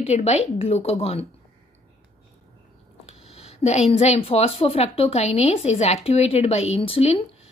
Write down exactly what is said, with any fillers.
by glucagon. The enzyme phosphofructokinase is activated by insulin